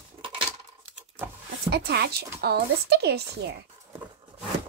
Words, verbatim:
let's attach all the stickers here.